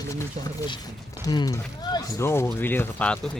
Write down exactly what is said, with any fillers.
Hmm. Doon, bumili ng sapatos eh.